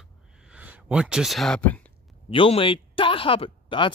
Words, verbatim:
What just happened? You made that happen. That's